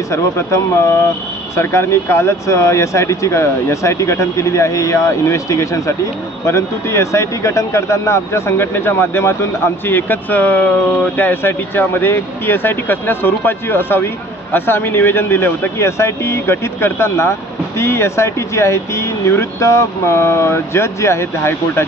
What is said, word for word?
सर्वप्रथम सरकारने कालच एस आय टीची एस आय टी गठन केलेली आहे या इन्व्हेस्टिगेशनसाठी, परंतु ती एस आय टी गठन करताना आमच्या संघटनेच्या माध्यमातून आमची एकच त्या एस आय टीच्यामध्ये ती एस आय टी कसल्या स्वरूपाची असावी असं आम्ही निवेदन दिलं होतं की एस आय टी गठीत करताना ती एस आय टी जी आहे ती निवृत्त जज जे आहेत हायकोर्टाचे